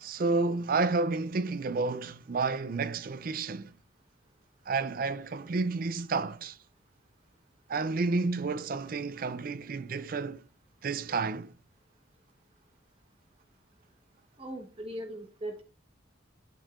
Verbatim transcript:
So, I have been thinking about my next vacation and I'm completely stumped. I'm leaning towards something completely different this time. Oh, really? That